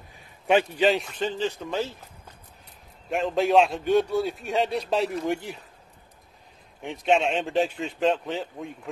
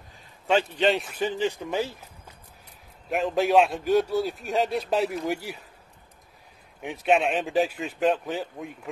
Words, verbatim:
Thank you, James, for sending this to me. That will be like a good little, if you had this baby with you, and it's got an ambidextrous belt clip where you can put